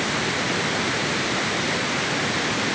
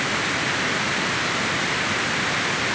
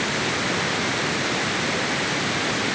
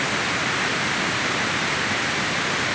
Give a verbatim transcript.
(no speech)